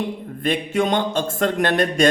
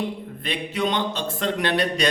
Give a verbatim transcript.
વ્યક્તિઓમાં અક્ષર જ્ઞાનને